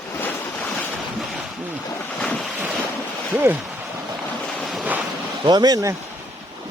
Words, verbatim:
ตัวเม่นนะ